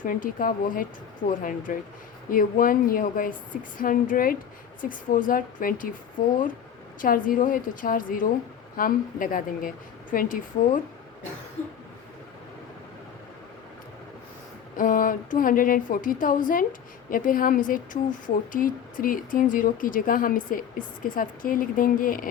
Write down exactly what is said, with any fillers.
twenty का वो है फोर हंड्रेड, ये वन ये होगा सिक्स हंड्रेड, सिक्स फोर ज़ा ट्वेंटी फोर, चार ज़ीरो है तो चार ज़ीरो हम लगा देंगे, twenty four, two hundred and forty thousand, या फिर हम इसे टू फोर्टी थ्री, तीन ज़ीरो की जगह हम इसे इसके साथ के लिख देंगे